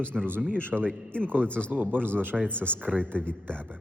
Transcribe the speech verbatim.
Щось не розумієш, але інколи це Слово Боже залишається скрите від тебе.